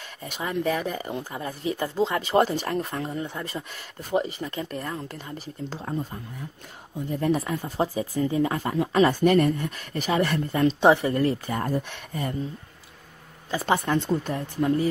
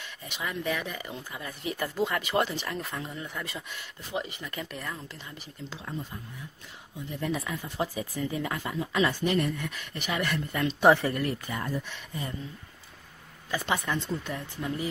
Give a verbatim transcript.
äh, schreiben werde. Und habe das, das Buch habe ich heute nicht angefangen, sondern das habe ich schon, bevor ich nach Kempe gegangen bin, habe ich mit dem Buch angefangen. Ja? Und wir werden das einfach fortsetzen, indem wir einfach nur anders nennen. Ich habe mit einem Teufel gelebt. Ja? Also ähm, das passt ganz gut äh, zu meinem Leben.